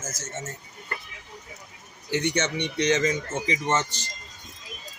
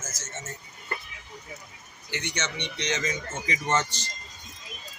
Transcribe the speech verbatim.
আছে এখানে। এদিকে আপনি পেয়ে যাবেন পকেট ওয়াচ,